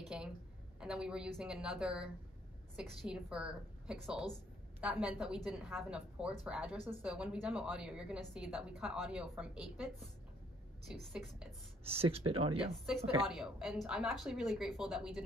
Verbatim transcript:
and then we were using another sixteen for pixels. That meant that we didn't have enough ports for addresses. So when we demo audio, you're gonna see that we cut audio from eight bits to six bits. Six bit audio. Yes, six bit okay. audio. And I'm actually really grateful that we didn't